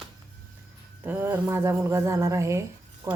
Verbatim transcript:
तर माझा मुलगा जाणार आहे